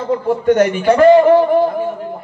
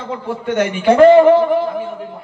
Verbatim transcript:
করতে দেয়নি কেন?